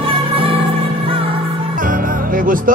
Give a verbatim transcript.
¿Le gustó?